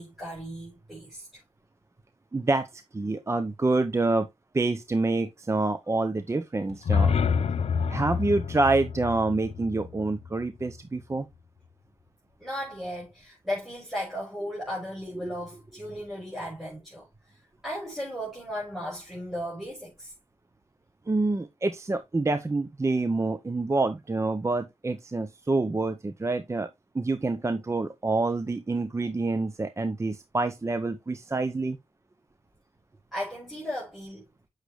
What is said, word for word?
curry paste. That's key. A good uh, paste makes uh, all the difference. Uh, have you tried uh, making your own curry paste before? Not yet. That feels like a whole other level of culinary adventure. I am still working on mastering the basics. Mm, it's uh, definitely more involved, uh, but it's uh, so worth it, right? Uh, you can control all the ingredients and the spice level precisely. I can see the appeal.